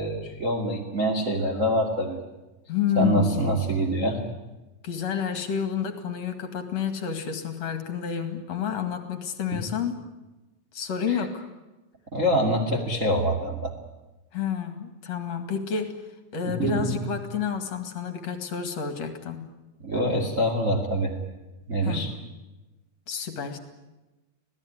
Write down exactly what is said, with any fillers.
Çok yolunda gitmeyen şeyler de var tabii. Sen nasılsın, Hımm. nasıl gidiyor? Güzel, her şey yolunda. Konuyu kapatmaya çalışıyorsun, farkındayım ama anlatmak istemiyorsan sorun yok. Yok, anlatacak bir şey olmadı da. Ha, tamam. Peki, Hı eee, hı. birazcık vaktini alsam sana birkaç soru soracaktım. Yok, estağfurullah tabii. Heh, Nedir? süper.